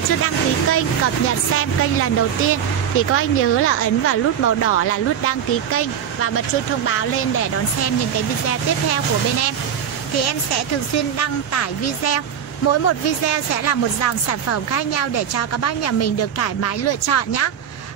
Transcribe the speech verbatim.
chưa đăng ký kênh, cập nhật xem kênh lần đầu tiên thì các anh nhớ là ấn vào nút màu đỏ là nút đăng ký kênh và bật chuông thông báo lên để đón xem những cái video tiếp theo của bên em. Thì em sẽ thường xuyên đăng tải video. Mỗi một video sẽ là một dòng sản phẩm khác nhau để cho các bác nhà mình được thoải mái lựa chọn nhé.